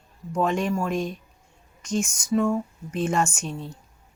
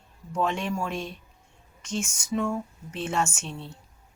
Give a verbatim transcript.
বলে মোরে কৃষ্ণ বিলাসিনী।